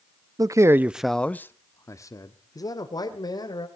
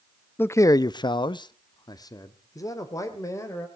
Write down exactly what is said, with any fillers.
"Look here, you fellows," I said, "is that a white man or